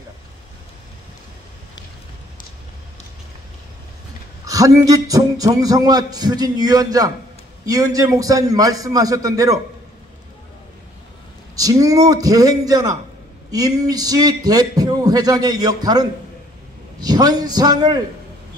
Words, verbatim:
한기총 정상화 추진위원장 이은재 목사님 말씀하셨던 대로 직무대행자나 임시대표회장의 역할은 현상을